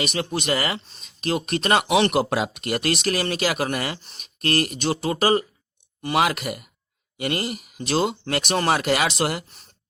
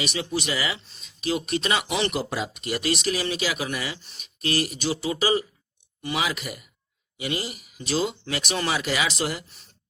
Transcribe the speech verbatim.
इसमें पूछ रहा है कि वो कितना अंक प्राप्त किया। तो इसके लिए हमने क्या करना है कि जो टोटल मार्क है, यानी जो मैक्सिमम मार्क है आठ सौ है,